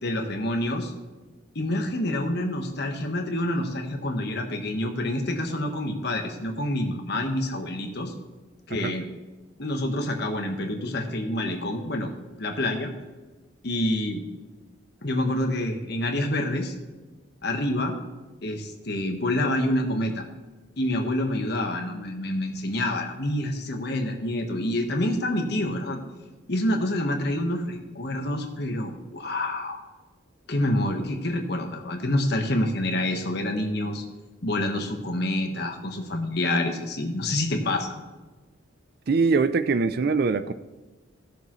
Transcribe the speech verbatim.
de los demonios y me ha generado una nostalgia, me ha traído una nostalgia cuando yo era pequeño, pero en este caso no con mi padre, sino con mi mamá y mis abuelitos, que Ajá. nosotros acá, bueno, en Perú tú sabes que hay un malecón, bueno, la playa, y yo me acuerdo que en áreas verdes, arriba, este, volaba yo una cometa, y mi abuelo me ayudaba, ¿no? me, me, me enseñaba, ¿no? Mira, así se vuela el nieto, y también está mi tío, ¿verdad? Y es una cosa que me ha traído unos recuerdos, pero wow, qué memoria, qué, qué recuerdo, ¿verdad? Qué nostalgia me genera eso, ver a niños volando sus cometas con sus familiares, así. No sé si te pasa. Sí, ahorita que mencionas lo de la